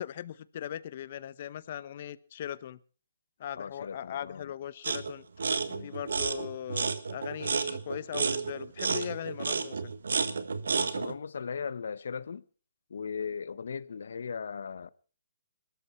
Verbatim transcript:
باحبه في الترابات اللي بيعملها، زي مثلًا أغنية شيراتون، قعدة آه حو ق شيراتون قعدة حلوة آه. جوّه الشيراتون، وفي برضه أغاني كويسة أوي بالنسبة له، بتحب إيه أغاني لمروان موسى؟ مروان موسى اللي هي الشيراتون، وأغنية اللي هي